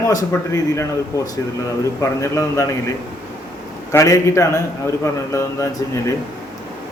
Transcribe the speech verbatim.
മോശപ്പെട്ട രീതിയിലാണ് അവർ പോസ്റ്റ് ചെയ്തിട്ടുള്ളത്. അവർ പറഞ്ഞിട്ടുള്ളത് എന്താണെങ്കിൽ കളിയാക്കിയിട്ടാണ് അവർ പറഞ്ഞിട്ടുള്ളത്. എന്താണെന്ന് വെച്ച് കഴിഞ്ഞാൽ